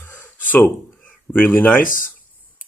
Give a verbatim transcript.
So, really nice.